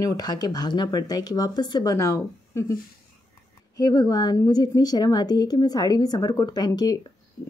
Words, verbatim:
उठा के भागना पड़ता है कि वापस से बनाओ। हे भगवान, मुझे इतनी शर्म आती है कि मैं साड़ी भी समर कोट पहन के